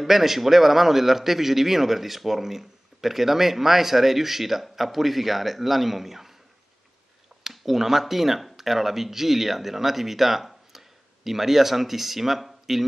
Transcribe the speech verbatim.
Ebbene, ci voleva la mano dell'artefice divino per dispormi, perché da me mai sarei riuscita a purificare l'animo mio. Una mattina, era la vigilia della Natività di Maria Santissima, il